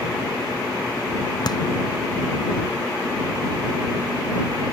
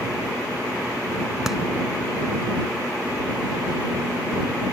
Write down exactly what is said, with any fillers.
(no speech)